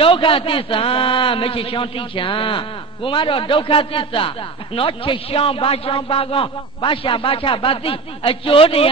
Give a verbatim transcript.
Doka tisa, mechi shon ticha. Kumaro doka tisa, not chishon, bashon bagon, basha basha bati, a jodi.